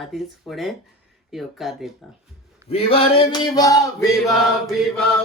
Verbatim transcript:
आधीच पुढे योग देता. विवा रे विवा विवा विवा